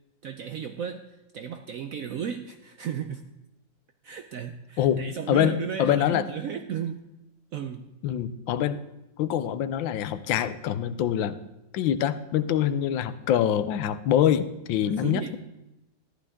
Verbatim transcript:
cho chạy thể dục á, chạy bắt chạy cây rưỡi. chạy, Ồ, chạy xong ở rồi bên nó ở nói bên đó là thở hết luôn. Ừ. ừ, ở bên cuối cùng ở bên đó là học chạy, còn bên tôi là cái gì ta? Bên tôi hình như là học cờ và học bơi thì nắng nhất.